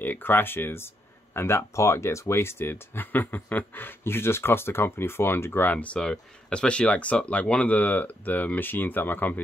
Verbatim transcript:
it crashes and that part gets wasted, you just cost the company four hundred grand. So especially like so like one of the the machines that my company